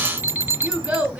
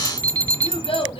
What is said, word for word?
You go, girl.